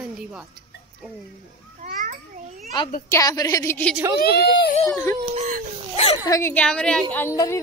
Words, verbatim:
गंदी बात। अब कैमरे दिखी जो कैमरे अंदर ही